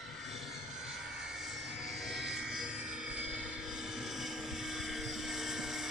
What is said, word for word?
(no speech)